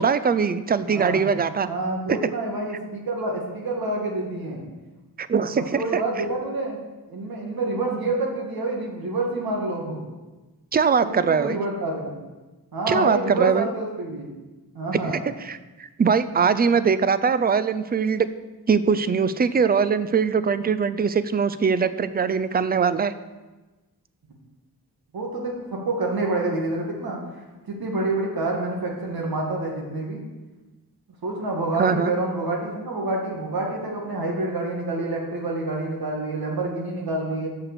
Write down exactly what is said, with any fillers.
है कभी चलती गाड़ी में गाना। हाँ देखना है भाई, स्पीकर ला, स्पीकर लगा के देती हैं। सबसे बड़ी बात देखा तूने, इनमें इनमें रिवर्स गियर तक देती है भाई, रिवर्स ही मार लो अब। क्या बात कर रहा है भाई, रिवर्स आ रहा है। हाँ क्या भाई बात कर रहा है रिवर्स आता है उसपे भी। भाई। हाँ भाई आज ही मैं देख रहा था रॉयल एनफील्ड की कुछ न्यूज थी कि royal Enfield twenty twenty six में उसकी इलेक्ट्रिक गाड़ी निकालने वाला है। वो तो देख सबको करने पड़ेगा धीरे धीरे, देखना जितनी बड़ी बड़ी कार मैन्युफैक्चर निर्माता थे जितने भी, सोचना हाँ बोगाटी हाँ। बैरॉन बोगाटी था ना, बोगाटी बोगाटी तक अपने हाइब्रिड गाड़ी निकाली, इलेक्ट्रिक वाली गाड़ी निकाल ली है, लैम्बोर्गिनी निकाल ली है।